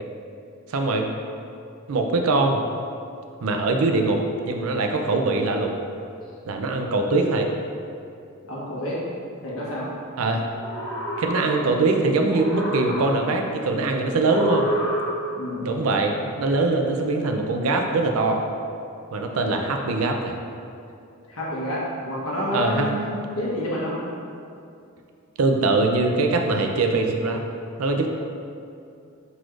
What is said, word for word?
Xong rồi một cái con mà ở dưới địa ngục nhưng mà nó lại có khẩu vị lạ lùng, là nó ăn cầu tuyết thầy. Ông cầu tuyết thì nó sao? À, khi nó ăn cầu tuyết thì giống như bất kỳ một con nào khác, chỉ cần nó ăn thì nó sẽ lớn, đúng không? Ừ. Đúng vậy, nó lớn lên nó sẽ biến thành một con gáp rất là to, và nó tên là Happy Gap này. Happy Gap, mà con nó à, giúp gì cho mình không? Tương tự như cái cách mà thầy chơi Face Grab, nó có giúp